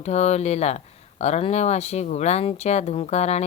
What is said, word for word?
आठवलेला अरण्यवासी घुबडांच्या धुंकाराने